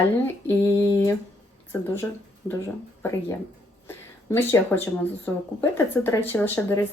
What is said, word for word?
І це дуже-дуже приємно. Ми ще хочемо ЗСУ купити. Це, до речі, лише